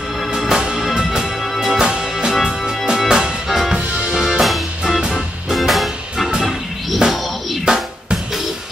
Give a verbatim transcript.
(no speech)